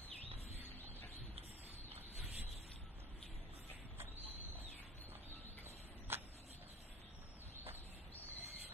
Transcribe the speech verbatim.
(no speech)